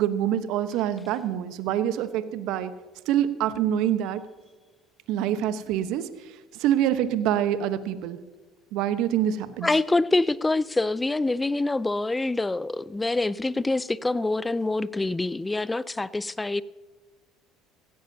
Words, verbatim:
good moments also has bad moments. So why we are so affected by, still after knowing that life has phases, still we are affected by other people? Why do you think this I happens? could be because uh, we are living in a world uh, where everybody has become more and more greedy. We are not satisfied